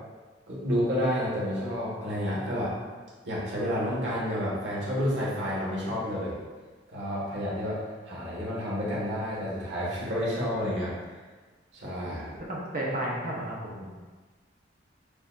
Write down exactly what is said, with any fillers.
ก็ดูก็ได้นะแต่ไม่ชอบอะไรเงี้ยก็แบบอยากใช้เวลาร่วมกันกับแบบแฟนชอบดูไซไฟเราไม่ชอบเลยก็พยายามที่ว่าหาอะไรที่มันทำด้วยกันได้แต่สุดท้ายก็ไม่ชอบอะไรเงี้ยใช่แล้วกับไซไฟไม่ชอบเหรอครับผม